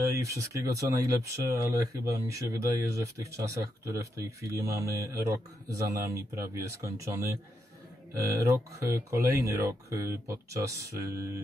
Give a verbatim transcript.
i wszystkiego co najlepsze, ale chyba mi się wydaje, że w tych czasach, które w tej chwili mamy, rok za nami prawie skończony, rok, kolejny rok podczas